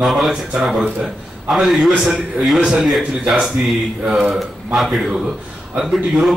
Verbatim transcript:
Normal ಆಗಿ ಚೆನ್ನಾಗಿ ಬರುತ್ತೆ. ಆಮೇಲೆ ಯು ಎಸ್ ಅಲ್ಲಿ ಯು ಎಸ್ ಅಲ್ಲಿ ಆಕ್ಚುಲಿ ಜಾಸ್ತಿ ಮಾರ್ಕೆಟ್ ಇರೋದು. ಅದ್ಬಿಟ್ಟು ಯುರೋಪ್